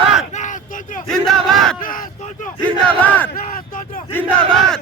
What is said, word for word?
जिंदाबाद जिंदाबाद जिंदाबाद जिंदाबाद